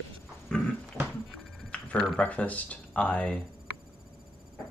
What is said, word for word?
For breakfast, I